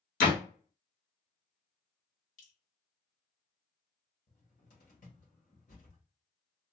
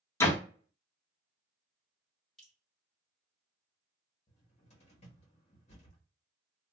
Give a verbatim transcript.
(no speech)